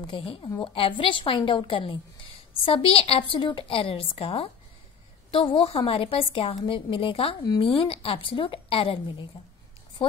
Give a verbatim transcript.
कहें, वो average find out कर लें सभी एब्सोल्यूट एरर्स का, तो वो हमारे पास क्या हमें मिलेगा, मीन एब्सोल्यूट एरर मिलेगा।